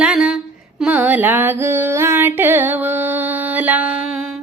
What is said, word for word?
मला ग आठवला.